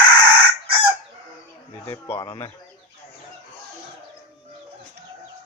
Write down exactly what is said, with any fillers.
Đi đây bỏ nó này.